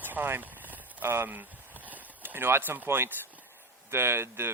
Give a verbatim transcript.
time. Um, you know, at some point, the the